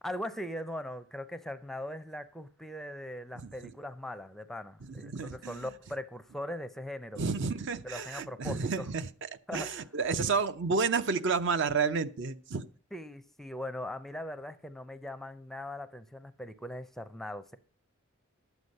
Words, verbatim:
Algo así, eh, bueno, creo que Sharknado es la cúspide de las películas malas, de pana. Ellos creo que son los precursores de ese género, que lo hacen a propósito. Esas son buenas películas malas, realmente. Sí, sí, bueno, a mí la verdad es que no me llaman nada la atención las películas de Sharknado.